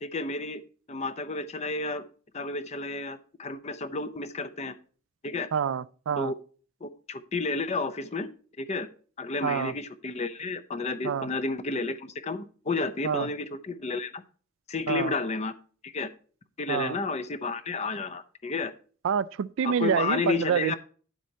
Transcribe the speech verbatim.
ठीक है, मेरी माता को भी अच्छा लगेगा, पिता को भी अच्छा लगेगा, घर में सब लोग मिस करते हैं, ठीक है। हाँ तो हाँ वो छुट्टी ले ले ऑफिस में, ठीक है, अगले महीने की हाँ छुट्टी ले ले, पंद्रह दिन हाँ पंद्रह दिन की ले ले, कम से कम हो जाती है पंद्रह दिन हाँ की छुट्टी ले लेना, सीक लीव हाँ डाल लेना, ठीक है, छुट्टी ले हाँ लेना और इसी बहाने आ जाना, ठीक है। हाँ छुट्टी अब मिल कोई जाएगी बहाने नहीं पंद्रह चलेगा, दिन